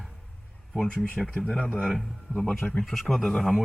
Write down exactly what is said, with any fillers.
Włączy mi się aktywny radar, zobaczę jakąś przeszkodę, zahamuję.